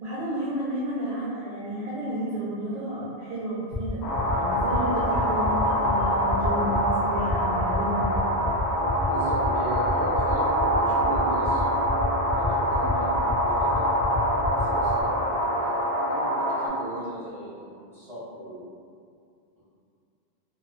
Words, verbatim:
وحاجة مهمة إن إحنا ندعمها، يعني حاجة لذيذة ورياضة حلوة ومفيدة، يعني زي رياضة القوة كده اللي هي الجيم أو السباحة أو اليوجا. بالضبط، هي نوع مختلف ومش كل الناس يعني بتؤمن بيها طبعًا حاجة زي كده، بس بصراحة يعني عندهم حاجات كتير جوانا زي الصبر و